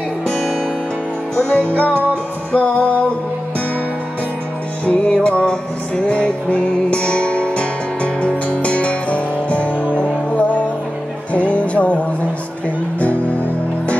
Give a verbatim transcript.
When they gone, gone, she won't forsake me. Love, angels and stars.